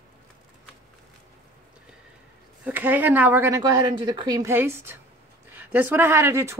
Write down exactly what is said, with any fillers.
Okay, and now we're going to go ahead and do the cream paste. This one I had to do